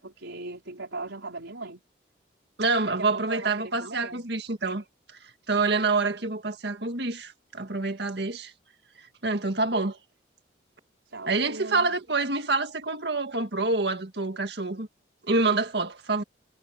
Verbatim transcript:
porque eu tenho que preparar o jantar da minha mãe. Não, eu Daqui a vou pouco ela vai aproveitar e vou querer passear com comer. os bichos, então. Tô olhando a hora aqui, vou passear com os bichos. Aproveitar, deixa. Não, então tá bom. Aí a gente se fala Tchauzinho. depois. Me fala se você comprou, comprou ou adotou o cachorro. E me manda foto, por favor.